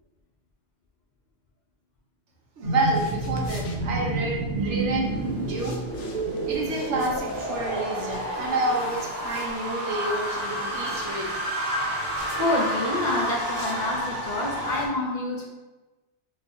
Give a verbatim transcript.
Well, before that, I read reread Dune. It is a classic for a reason, and I always find new layers in each read. Oh, Dune, uh, that was a massive choice. I'm a huge